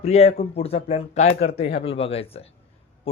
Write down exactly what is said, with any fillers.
प्रिया ऐकून पुढचा प्लॅन काय करते हे आपल्याला बघायचं आहे.